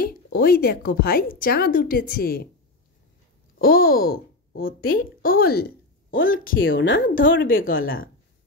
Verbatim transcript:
ওই দেখো ভাই চাঁদ উঠেছে। ও, ওতে ওল, ওল খেও না ধরবে গলা।